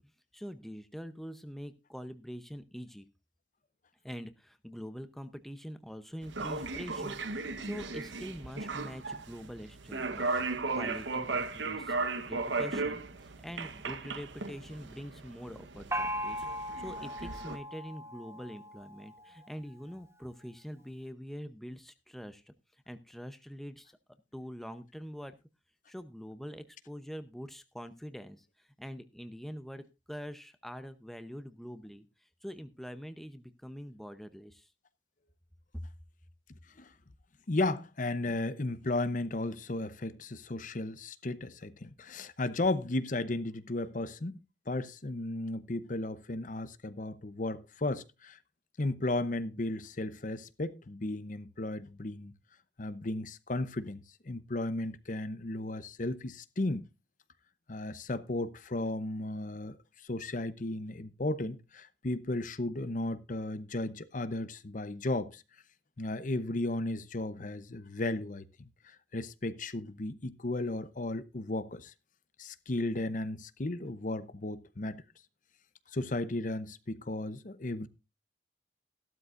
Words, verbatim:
So digital tools make collaboration easy, and global competition also increase Golf Game pressure. Force committed to your So skill safety. must match global Now, standard. Guardian Columbia Quality work four five two, needs Guardian four five two. reputation, and good reputation brings more opportunities. So ethics matter in global employment, and you know professional behavior builds trust, and trust leads to long term work. So global exposure boosts confidence, and Indian workers are valued globally. So employment is becoming borderless. Yeah, and uh, employment also affects the social status. I think a job gives identity to a person. Person people often ask about work first. Employment builds self-respect. Being employed bring uh, brings confidence. Employment can lower self-esteem. Uh, support from uh, society is important. People should not uh, judge others by jobs. Uh, every honest job has value, I think. Respect should be equal or all workers. Skilled and unskilled work both matters. Society runs because every